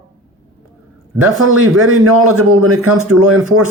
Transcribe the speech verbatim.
Definitely very knowledgeable when it comes to law enforcement.